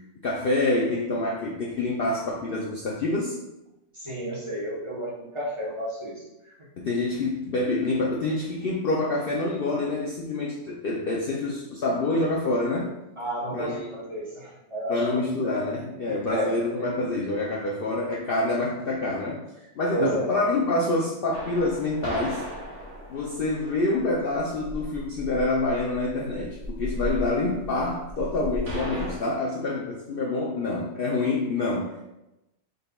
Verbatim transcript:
Café e tem que tomar, que- tem que limpar as papilas gustativas. Sim, eu sei, eu, eu gosto de café, eu faço isso. Tem gente que bebe, limpa, tem gente que quem prova café não engole, né? Ele simplesmente é, é, sente o sabor e joga fora, né? Ah, não Pra consigo não, fazer isso. Eu pra acho não que. misturar, né? É, o É, brasileiro não vai fazer isso, jogar café fora é caro, ainda mais que tá caro, né? Mas pois então, é. para limpar suas papilas mentais, você vê um pedaço do filme Cinderela Baiana na internet, porque isso vai ajudar a limpar totalmente sua mente, tá? Aí você pergunta, esse filme é bom? Não. É ruim? Não.